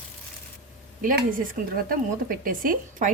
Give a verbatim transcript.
ఇలా వేసేసుకున్న తర్వాత మూత పెట్టేసి ఫైవ్